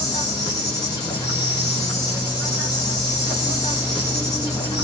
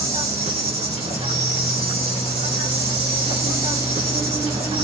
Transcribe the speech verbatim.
(no speech)